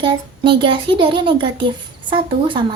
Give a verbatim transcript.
Negasi dari negatif satu sama